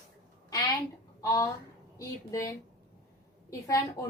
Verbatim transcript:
and or if then, if and only